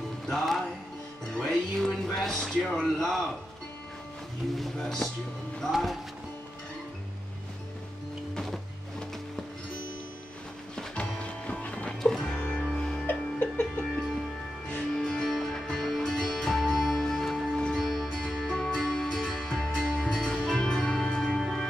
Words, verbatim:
will die, and where you invest your love, you invest your life.